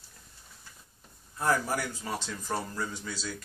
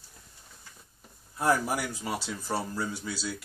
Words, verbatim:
Hi, my name is Martin from Rimmers Music.